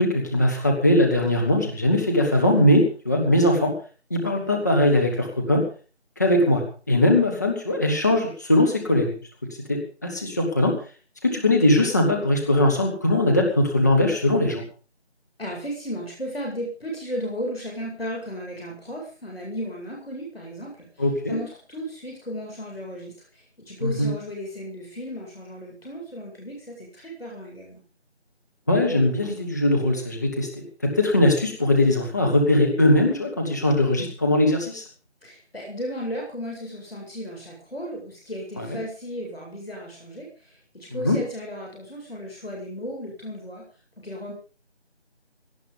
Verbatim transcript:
Truc qui m'a frappé là dernièrement, j'avais jamais fait gaffe avant, mais tu vois, mes enfants, ils parlent pas pareil avec leurs copains qu'avec moi et même ma femme, tu vois, elle change selon ses collègues. Je trouvais que c'était assez surprenant. Est-ce que tu connais des jeux sympas pour explorer ensemble comment on adapte notre langage selon les gens? Alors effectivement, tu peux faire des petits jeux de rôle où chacun parle comme avec un prof, un ami ou un inconnu par exemple. Ça OK. montre tout de suite comment on change de registre. Et tu peux aussi Mmh. rejouer des scènes de films en changeant le ton selon le public, ça c'est très parlant également. Ouais, j'aime bien l'idée du jeu de rôle, ça, je vais tester. T'as peut-être une astuce pour aider les enfants à repérer eux-mêmes, tu vois, quand ils changent de registre pendant l'exercice? Ben, demande-leur comment ils se sont sentis dans chaque rôle ou ce qui a été Ouais. facile voire bizarre à changer. Et tu peux aussi Mmh. attirer leur attention sur le choix des mots ou le ton de voix pour qu'ils